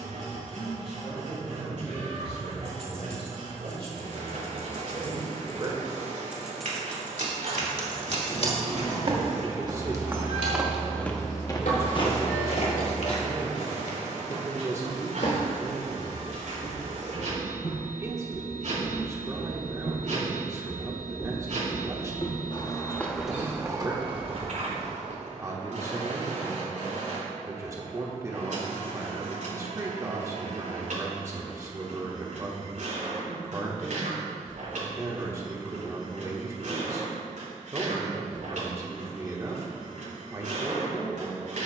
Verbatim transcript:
Instantly, spry brown eggs up the nest collection. Brick. Ogden sand, which is a four-feet on flatter, scraped off some dry parts of a sliver of a truck, and carved in. University put down the latest bricks. Toenail, conveniently enough, whiteboard, billboard.